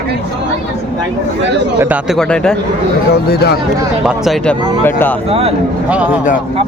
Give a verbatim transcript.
দাঁতে কটা এটা? দুই দাঁত। বাচ্চা এটা বেটা? দুই দাঁত।